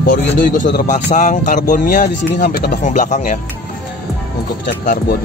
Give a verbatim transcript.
Power window juga sudah terpasang. Karbonnya di sini sampai ke belakang-belakang ya. Untuk cat karbon.